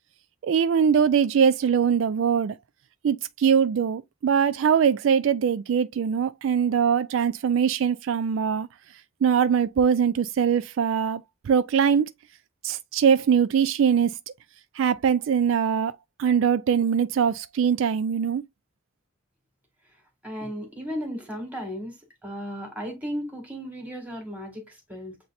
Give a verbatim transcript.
Even though they just learn the word. It's cute though, but how excited they get, you know, and the transformation from uh, normal person to self uh, proclaimed chef nutritionist happens in uh, under ten minutes of screen time, you know. And even in sometimes, uh, I think cooking videos are magic spells.